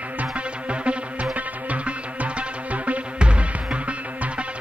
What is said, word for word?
(no speech)